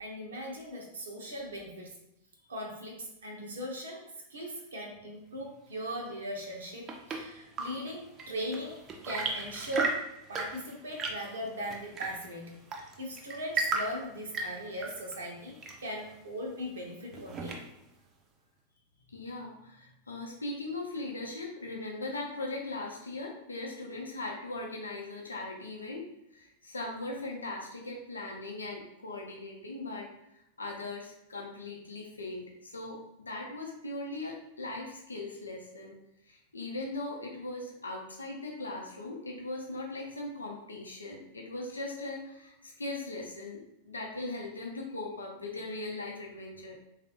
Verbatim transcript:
And imagine the social benefits. Conflicts and resolution skills can improve your relationship. Leading training can ensure participate rather than the passive. If students learn these areas, society can all be benefit only. Yeah. Uh, speaking of leadership, remember that project last year where students had to organize a charity event? Some were fantastic at planning and coordinating, but others completely failed. So that was purely a life skills lesson. Even though it was outside the classroom, it was not like some competition. It was just a skills lesson that will help them to cope up with their real life adventure.